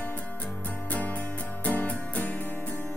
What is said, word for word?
(no speech)